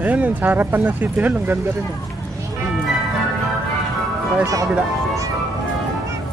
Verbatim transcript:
Ayan, sa harapan ng City Hall, ang ganda rin eh. Hmm. Tayo sa kabila.